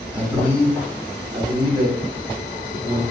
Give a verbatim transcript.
I believe, I believe that